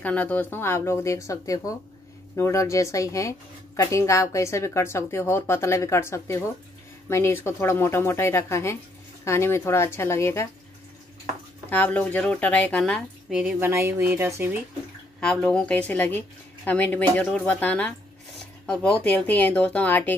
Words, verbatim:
करना दोस्तों, आप लोग देख सकते हो नूडल जैसा ही है। कटिंग आप कैसे भी कर सकते हो और पतला भी कर सकते हो। मैंने इसको थोड़ा मोटा मोटा ही रखा है, खाने में थोड़ा अच्छा लगेगा। आप लोग ज़रूर ट्राई करना मेरी बनाई हुई रेसिपी। आप लोगों को कैसी लगी कमेंट में ज़रूर बताना। और बहुत हेल्थी है दोस्तों, आटे